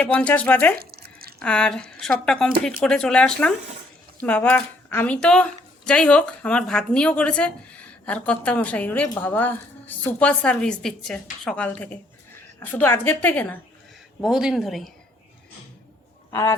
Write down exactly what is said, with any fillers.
পঞ্চাশ বাজে আর সবটা কমপ্লিট করে চলে আসলাম। বাবা আমি তো যাই হোক, আমার ভাগ্নিও করেছে আর কর্তামশাই, ওরে বাবা সুপার সার্ভিস দিচ্ছে সকাল থেকে, শুধু আজকের থেকে না, বহুদিন ধরেই। আর